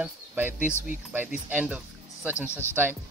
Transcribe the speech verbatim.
by this week, by this end of such and such time,